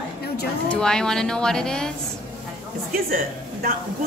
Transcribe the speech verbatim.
No joke. Do I want to know what it is? Esquisite.